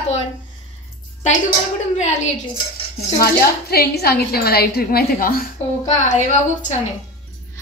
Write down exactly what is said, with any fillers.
पण ताई तुम्हाला कुठून मिळाली ही ट्रिक? माझ्या फ्रेंडनी सांगितली मला ही ट्रिक, माहिती का? हो का? अरे वा, खूप छान आहे.